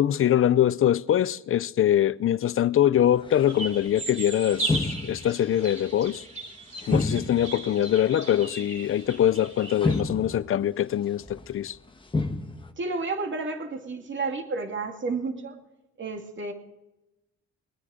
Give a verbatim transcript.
Podemos seguir hablando de esto después. Este, mientras tanto, yo te recomendaría que vieras esta serie de The Boys. No sé si has tenido oportunidad de verla, pero sí, ahí te puedes dar cuenta de más o menos el cambio que ha tenido esta actriz. Sí, lo voy a volver a ver porque sí, sí la vi, pero ya hace mucho. Este,